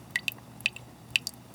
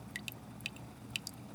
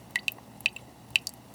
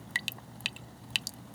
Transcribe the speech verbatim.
(no speech)